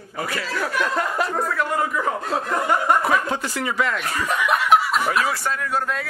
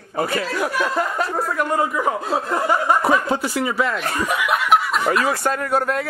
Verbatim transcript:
Okay. She looks like a little girl. Quick, put this in your bag. Are you excited to go to Vegas?